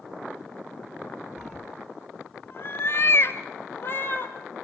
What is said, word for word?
(no speech)